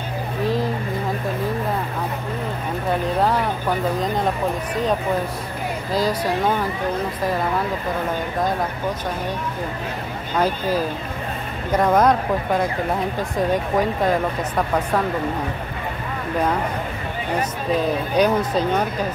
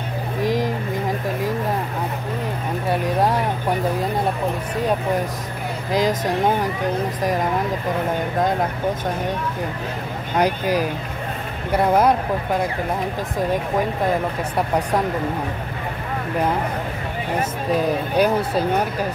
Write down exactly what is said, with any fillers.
Y mi gente linda, aquí en realidad cuando viene la policía, pues ellos se enojan que uno esté grabando, pero la verdad de las cosas es que hay que grabar pues para que la gente se dé cuenta de lo que está pasando, mi gente. Vean, este es un señor que